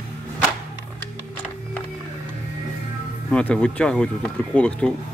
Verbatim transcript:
Знаєте, витягують тут приколи, хто